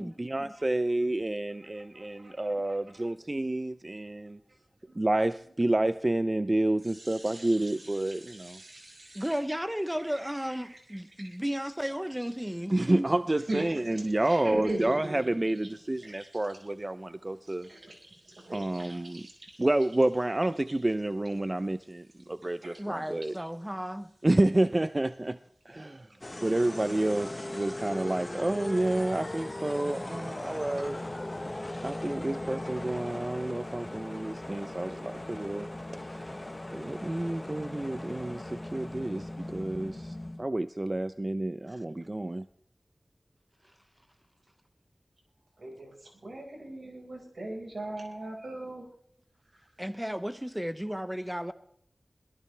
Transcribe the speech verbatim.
Beyonce and and and uh, Juneteenth and life be life in and bills and stuff. I get it, but you know. Girl, y'all didn't go to um Beyonce or Juneteenth. I'm just saying, y'all y'all haven't made a decision as far as whether y'all want to go to. Um. Well, well, Brian, I don't think you've been in the room when I mentioned a red dress. Right. But... So, huh? But everybody else was kind of like, oh yeah, I think so. Oh, all right. I think this person's going. I don't know if I'm going to this thing. So I was like, well, let me go ahead and secure this because if I wait till the last minute, I won't be going. I swear to you, it was deja vu. And Pat, what you said, you already got.